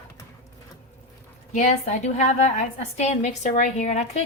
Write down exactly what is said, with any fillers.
Yes, I do have a, a stand mixer right here, and I could